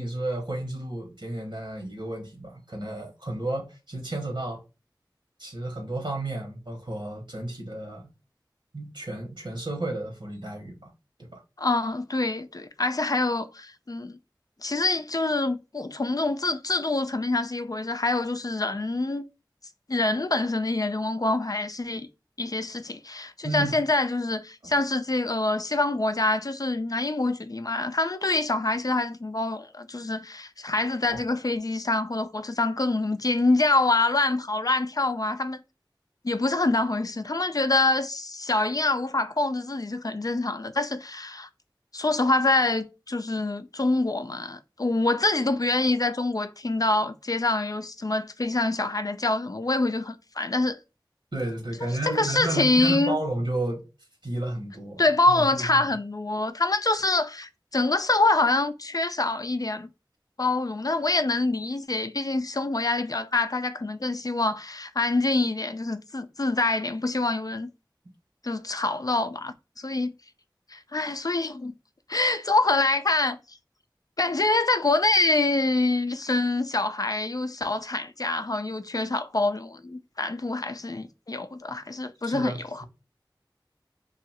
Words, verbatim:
也是婚姻制度简简单单一个问题吧，可能很多其实牵扯到其实很多方面，包括整体的全全社会的福利待遇吧，对吧？嗯，对对，而且还有，嗯，其实就是不从这种制制度层面上是一回事，还有就是人人本身的一些人文关怀是一一些事情。就像现嗯，在就是像是这个西方国家，就是拿英国举例嘛，他们对于小孩其实还是挺包容的，就是孩子在这个飞机上或者火车上各种什么尖叫啊、乱跑乱跳啊，他们也不是很当回事，他们觉得小婴儿无法控制自己是很正常的。但是说实话，在就是中国嘛，我自己都不愿意在中国听到街上有什么飞机上有小孩在叫什么，我也会觉得很烦。但是对对对，感觉就是这个事人的人的情，包容就低了很多，对包容的差很多，他们就是整个社会好像缺少一点包容，但是我也能理解，毕竟生活压力比较大，大家可能更希望安静一点，就是自自在一点，不希望有人就是吵闹吧。所以，哎，所以综合来看，感觉在国内生小孩又少产假哈，又缺少包容，难度还是有的，还是不是很是的，友好。